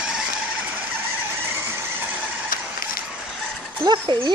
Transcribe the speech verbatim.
Look at you.